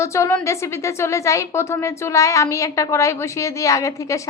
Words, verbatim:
তো চলুন রেসিপিতে চলে যাই। প্রথমে চুলায় আমি একটা কড়াই বসিয়ে দিয়ে আগে থেকে